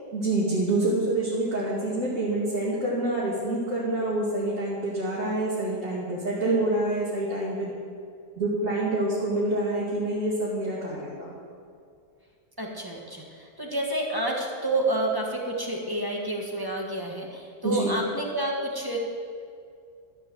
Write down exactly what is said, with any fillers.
जी, जी, दूसरे-दूसरे देशों की करेंसीज़ में पेमेंट सेंड करना, रिसीव करना, वो सही टाइम पे जा रहा है, सही टाइम पे सेटल हो रहा है, सही टाइम पे जो क्लाइंट है उसको मिल रहा है कि नहीं, ये सब मेरा कार्य था। अच्छा, अच्छा। तो जैसे आज तो अ, काफ़ी कुछ एआई के उसमें आ गया है, तो जी। आपने क्या कुछ